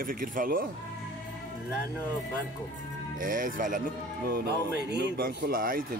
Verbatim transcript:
O que ele falou? Lá no banco. É, vai lá no, no, no, no banco lá, entendeu?